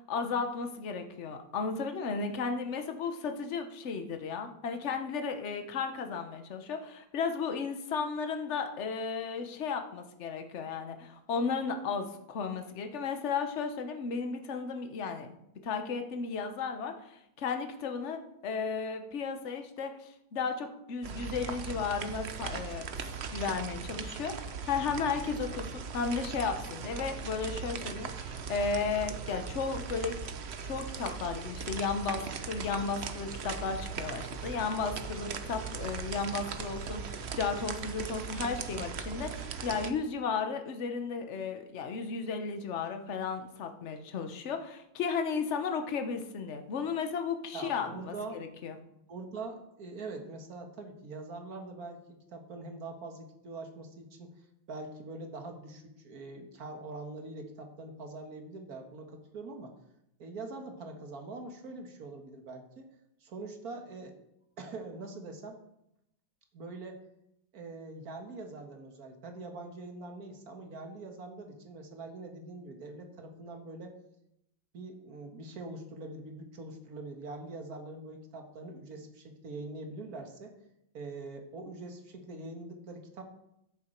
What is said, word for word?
azaltması gerekiyor. Anlatabildim mi? Yani kendi mesela bu satıcı şeyidir ya. Hani kendileri e, kar kazanmaya çalışıyor. Biraz bu insanların da e, şey yapması gerekiyor yani. Onların da az koyması gerekiyor. Mesela şöyle söyleyeyim. Benim bir tanıdığım yani bir takip ettiğim bir yazar var. Kendi kitabını e, piyasaya işte daha çok yüz yüz elli civarında e, vermeye çalışıyor. Hem herkes okusun hem de şey yapsın. Evet böyle şöyle söyleyeyim. Ee, yani çoğu böyle çoğu kitaplar işte yan baskı, yan baskılı kitaplar çıkıyorlar işte. Yan baskılı kitap, e, yan baskılı olsun, ticaret olsun, ticaret olsun her şey var içinde. Yani yüz civarı üzerinde e, yani yüz yüz elli civarı falan satmaya çalışıyor ki hani insanlar okuyabilsin diye. Bunu mesela bu kişi Ya yapması burada gerekiyor. Burada e, evet, mesela tabii ki yazarlar da belki kitapların hem daha fazla kitleye ulaşması için belki böyle daha düşük e, kar oranlarıyla kitaplarını pazarlayabilir de, buna katılıyorum, ama e, yazar da para kazanmalı, ama şöyle bir şey olabilir belki. Sonuçta e, nasıl desem, böyle e, yerli yazarların özellikle, hadi yabancı yayınlar neyse, ama yerli yazarlar için mesela yine dediğin gibi devlet tarafından böyle bir bir şey oluşturulabilir, bir bütçe oluşturulabilir. Yerli yazarların böyle kitaplarını ücretsiz bir şekilde yayınlayabilirlerse, e, o ücretsiz bir şekilde yayınladıkları kitap